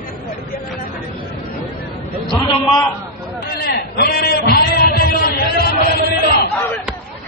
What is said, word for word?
சொல்லுங்கம்மா.